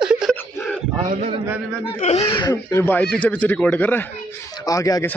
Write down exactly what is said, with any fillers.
मैंने मैंने भाई पीछे पीछे रिकॉर्ड कर रहा है, आगे आगे